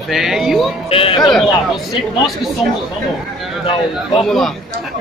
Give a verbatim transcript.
Velho. É, vamos lá, você, nós que somos, vamos dar o vamos lá.